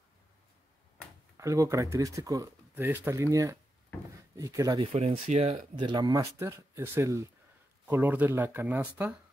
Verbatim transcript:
Algo característico de esta línea y que la diferencia de la Master es el color de la canasta.